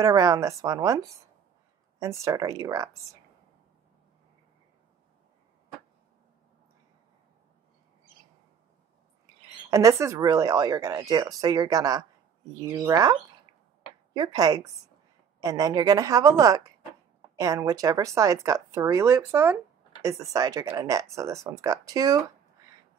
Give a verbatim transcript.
around this one once and start our U-wraps. And this is really all you're going to do. So you're going to U-wrap your pegs, and then you're going to have a look, and whichever side's got three loops on is the side you're going to knit. So this one's got two,